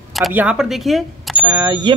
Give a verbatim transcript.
अब यहाँ पर देखिए ये